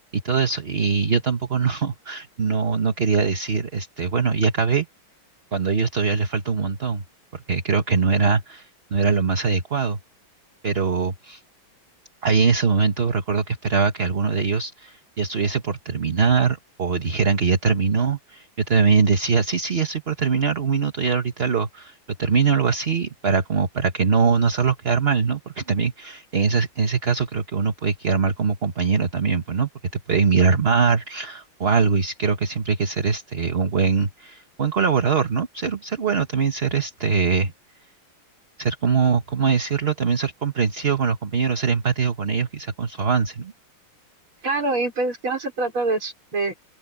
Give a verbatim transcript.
y todo eso. Y yo tampoco no, no, no quería decir, este, bueno, ya acabé, cuando a ellos todavía les falta un montón, porque creo que no era, no era lo más adecuado. Pero ahí en ese momento recuerdo que esperaba que alguno de ellos ya estuviese por terminar o dijeran que ya terminó. Yo también decía, sí, sí, ya estoy por terminar, un minuto, ya ahorita lo, lo termino, algo así, para como para que no, no hacerlos quedar mal, ¿no? Porque también en ese, en ese caso creo que uno puede quedar mal como compañero también, pues, ¿no? Porque te pueden mirar mal o algo, y creo que siempre hay que ser este un buen, buen colaborador, ¿no? Ser, ser bueno, también ser este ser como, ¿cómo decirlo? También ser comprensivo con los compañeros, ser empático con ellos, quizá con su avance, ¿no? Claro, y pues es que no se trata de, s- de